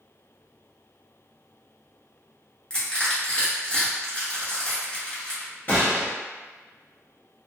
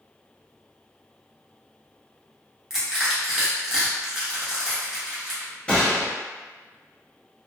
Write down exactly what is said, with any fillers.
(no speech)